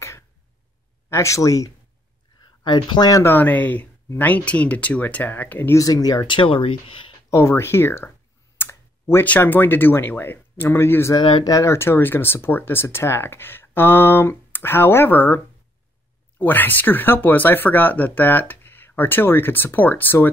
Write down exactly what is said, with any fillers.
Actually, I had planned on a nineteen to two attack and using the artillery over here, which I'm going to do anyway. I'm going to use that. That artillery is going to support this attack. Um, however, what I screwed up was I forgot that that artillery could support. So it